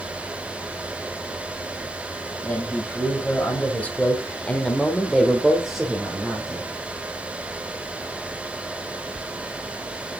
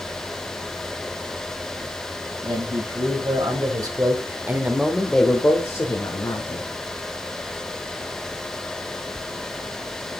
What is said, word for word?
Then he drew her under his cloak, and in a moment they were both sitting on a mountain.